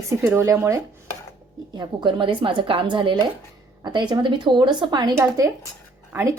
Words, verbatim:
Mixie फिरवल्यामुळे या कुकरमध्येच माझं काम झालेलं आहे. आता याच्यामध्ये मी थोडंसं पाणी घालते आणि